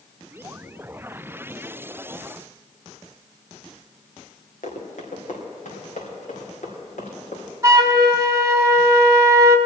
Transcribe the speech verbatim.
(no speech)